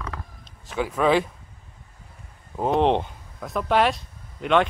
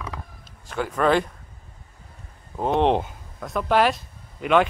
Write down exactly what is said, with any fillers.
It's got it through. Oh, that's not bad. We like it.